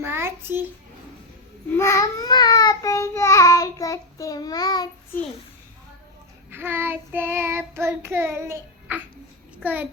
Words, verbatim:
माची mamma पे प्यार करते माची हाथ पकड़े कर